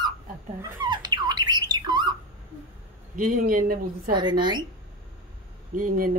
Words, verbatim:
Atat. Gihingin na buto sa renay. Gihingin na